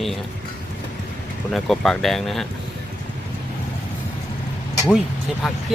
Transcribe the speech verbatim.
นี่ฮะคุณนายกบปากแดงนะฮะอุ้ยใส่ผัก